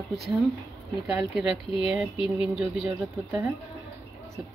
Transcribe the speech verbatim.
कुछ हम निकाल के रख लिए हैं, पिन विन जो भी ज़रूरत होता है।